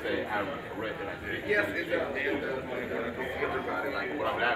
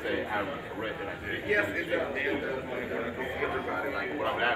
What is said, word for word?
Say I read that I did. Yes, it does. It does. Everybody like what I'm